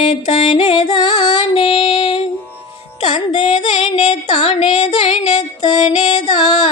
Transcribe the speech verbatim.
தனதானே தந்ததன தானதன Janata